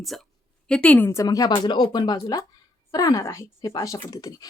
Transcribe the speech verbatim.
Inch, हे तीन inch मग ह्या बाजूला ओपन बाजूला राहणार आहे. हे पहा अशा पद्धतीने.